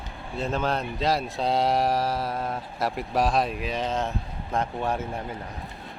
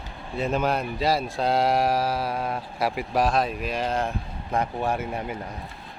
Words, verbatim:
Yan naman, dyan sa kapitbahay. Kaya nakuha rin namin. Ah.